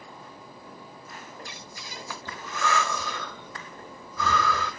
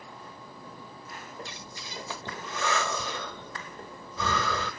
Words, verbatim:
(no speech)